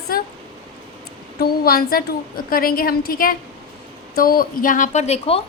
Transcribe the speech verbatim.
To one सा to करेंगे हम, ठीक है। तो यहाँ पर देखो